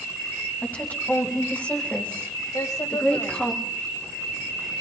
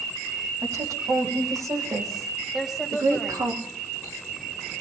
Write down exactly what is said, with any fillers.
A touch cold beneath the surface. There are The several great varieties. cop